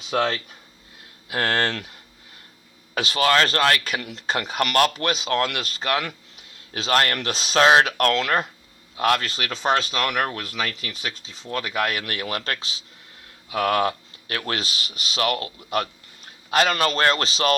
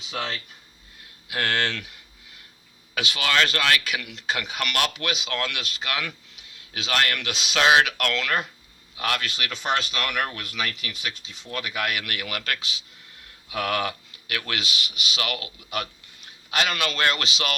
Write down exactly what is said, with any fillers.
site. And as far as I can, can come up with on this gun is I am the third owner. Obviously the first owner was nineteen sixty-four, the guy in the Olympics. Uh, it was sold, uh, I don't know where it was sold.